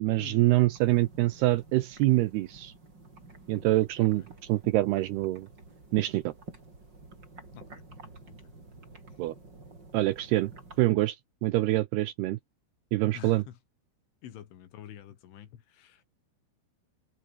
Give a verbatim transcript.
mas não necessariamente pensar acima disso. E então eu costumo, costumo ficar mais no, neste nível. Ok. Boa. Olha, Cristiano, foi um gosto. Muito obrigado por este momento. E vamos falando. Exatamente. Obrigado também.